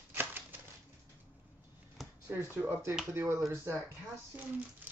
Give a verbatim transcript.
Series two update for the Oilers, Zach Kassian.